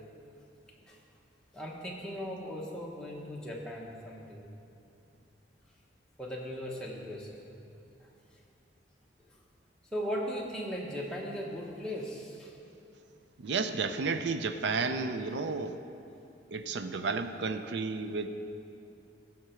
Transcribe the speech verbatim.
I'm thinking of also going to Japan someday for the New Year celebration. So, what do you think? Like Japan is a good place? Yes, definitely Japan, you know, it's a developed country with